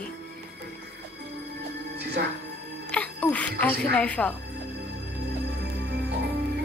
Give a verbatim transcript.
Si sa? Ah, ouf, anche mai fa.